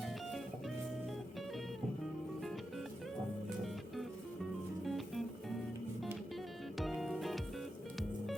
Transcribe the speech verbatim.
(no speech)